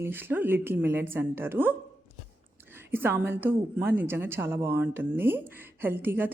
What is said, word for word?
ఇంగ్లీష్లో little millets అంటారు. ఈ సామెలతో ఉప్మా నిజంగా చాలా బాగుంటుంది. హెల్తీగా